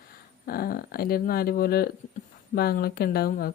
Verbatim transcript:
അതിലൊരു നാല് പോലെ ഭാഗങ്ങളൊക്കെ ഉണ്ടാവും.